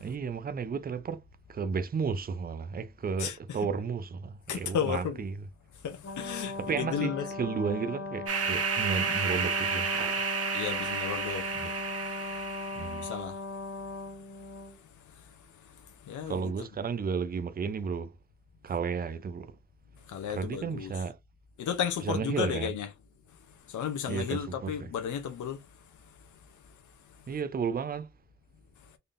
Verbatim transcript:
Iya, makanya gue teleport ke base musuh malah, eh ke tower musuh lah. Ya gue mati. Tapi enak sih skill dua gitu kan, kayak kayak ngerodok gitu. Iya, bisa ngerodok. Bisa lah. Ya, kalau gitu. Gue sekarang juga lagi pakai ini bro, Kalea itu bro. Kalea itu kan bisa. Itu tank support juga deh kan? Kayaknya. Soalnya bisa iya, nge-heal tapi ya. Badannya tebel. Iya, tebel banget.